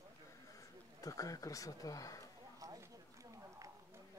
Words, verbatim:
Такая красота.